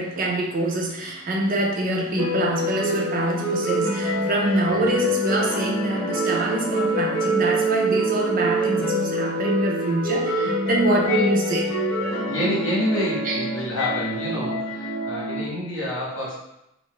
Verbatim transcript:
it can be causes, and that your people as well as your parents possess. From nowadays, as we are saying that the star is not matching, that's why these are the bad things is what's happening in your future. Then what will you say? Any, anyway, it, it will happen. You know, uh, in India, for